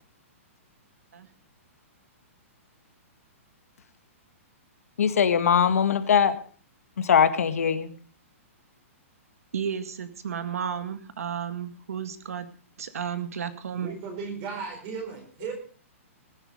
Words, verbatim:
You say your mom, woman of God? I'm sorry, I can't hear you. Yes, it's my mom um, who's got um, glaucoma. We believe God healing.